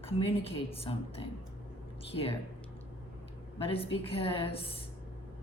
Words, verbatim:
communicate something here, but it's because